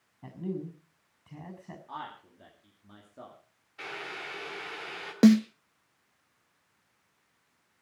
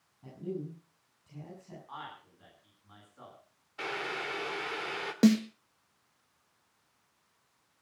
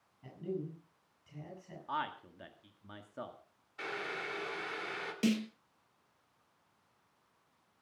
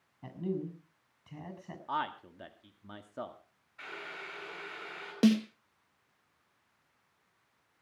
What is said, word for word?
At noon, Tad said, "I killed that heap myself."